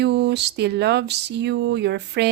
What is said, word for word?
you, still loves you, your friend